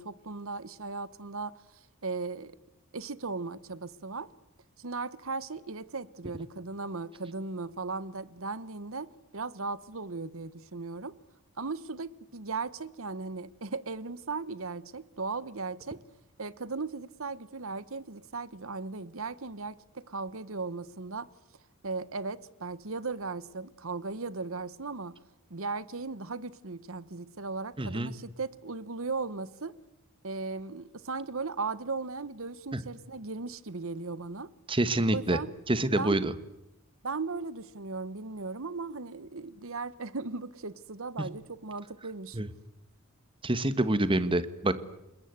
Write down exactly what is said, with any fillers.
toplumda, iş hayatında e, eşit olma çabası var. Şimdi artık her şey irite ettiriyor. Yani kadına mı, kadın mı falan de, dendiğinde biraz rahatsız oluyor diye düşünüyorum. Ama şu da bir gerçek, yani hani evrimsel bir gerçek, doğal bir gerçek. E, kadının fiziksel gücüyle erkeğin fiziksel gücü aynı değil. Bir erkeğin bir erkekle kavga ediyor olmasında e, evet belki yadırgarsın, kavgayı yadırgarsın ama bir erkeğin daha güçlüyken fiziksel olarak kadına hı hı. şiddet uyguluyor olması e, sanki böyle adil olmayan bir dövüşün içerisine girmiş gibi geliyor bana. Kesinlikle, yüzden kesinlikle ben, buydu. Ben böyle düşünüyorum, bilmiyorum ama hani diğer bakış açısı da bence çok mantıklıymış. Evet. Kesinlikle buydu benim de. Bak